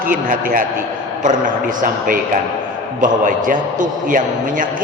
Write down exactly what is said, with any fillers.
hati-hati. Pernah disampaikan bahwa jatuh yang menyakitkan